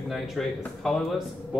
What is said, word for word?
Nitrate is colorless.